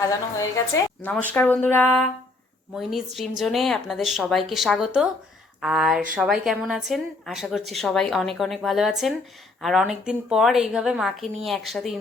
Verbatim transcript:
সাজানো হয়ে গেছে। নমস্কার বন্ধুরা, মৈনিজ ড্রিম জোনে আপনাদের সবাইকে স্বাগত। আর সবাই কেমন আছেন? আশা করছি সবাই অনেক অনেক ভালো আছেন। আর অনেক দিন পর এইভাবে মাকে নিয়ে একসাথে